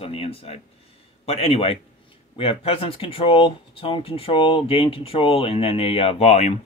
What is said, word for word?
on the inside. But anyway, we have presence control, tone control, gain control, and then a uh, volume.